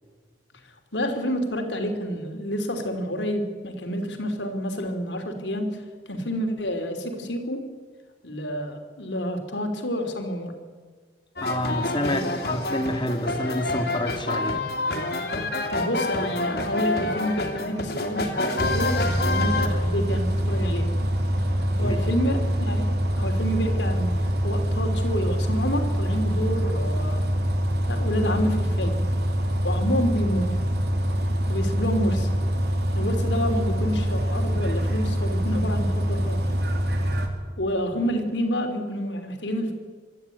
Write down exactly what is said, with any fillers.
والله آخر فيلم اتفرجت عليه كان لسه أصلا من قريب، ما كملتش مثلا مثلا عشرة أيام. كان فيلم آه، سيكو سيكو ل لطه دسوقي وعصام عمر. اه سمعت فيلم حلو بس انا لسه ما اتفرجتش عليه. طب بص أنا يعني هقول لك الفيلم بيحكي عن إيه، بس هو مش عارف أقوله عشان أنت حبيت يعني تتفرج عليه. هو الفيلم يعني هو الفيلم بيحكي عن هو طه دسوقي وعصام عمر طالعين بدور آه، ولاد عم في الفيلم، وعمهم بيموت وبيسيب لهم ورث. الورث ده بقى ما بيكونش أرض ولا فلوس، هو بيكون عبارة عن مخدرات. وهما الاتنين بقى بيكونوا محتاجين